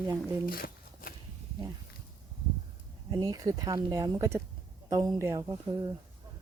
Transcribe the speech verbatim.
อย่างอื่นเนี่ยอันนี้คือทำแล้วมันก็จะตรงเดียวก็คือ